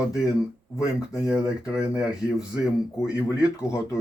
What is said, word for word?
Один вимкнення електроенергії взимку і влітку готують.